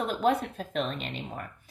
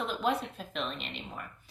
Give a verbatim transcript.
until it wasn't fulfilling anymore.